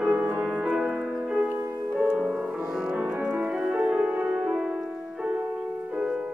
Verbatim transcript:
(no speech)